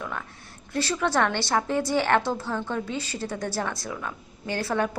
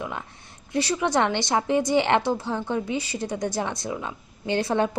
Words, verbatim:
না। কৃষকরা জানান সাপে যে এত ভয়ঙ্কর বিষ সেটি তাদের জানা ছিল না। মেরে ফেলার